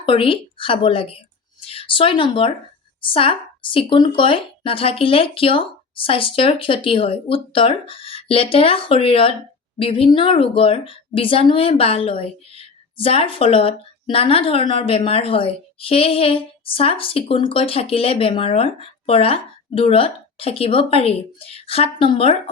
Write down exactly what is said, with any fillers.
কৰি খাব লাগে। ছয় নম্বৰ, চাফ চিকুণকৈ নাথাকিলে কিয় স্বাস্থ্যৰ ক্ষতি হয়? উত্তৰ, লেতেৰা শৰীৰত বিভিন্ন ৰোগৰ বীজাণুৱে বাহ লয়, যাৰ ফলত নানা ধৰণৰ বেমাৰ হয়। সেয়েহে চাফ চিকুণকৈ থাকিলে বেমাৰৰ পৰা দূৰত থাকিব পাৰি। সাত নম্বৰ,